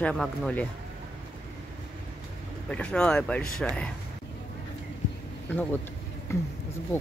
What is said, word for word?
Магнолия. Большая-большая. Ну вот, сбоку